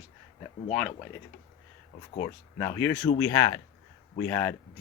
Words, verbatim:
that want to win it, of course. Now, here's who we had. We had